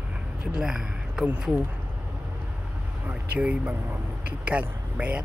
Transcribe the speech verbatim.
rất là công phu, họ chơi bằng một cái cành bé